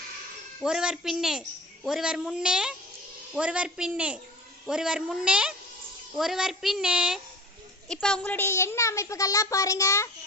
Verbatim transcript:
ஒருவர் பின்னே, ஒருவர் முன்னே, ஒருவர் பின்னே, ஒருவர் முன்னே, ஒருவர் பின்னே. இப்போ உங்களுடைய எண்ண அமைப்புகள்லாம் பாருங்க.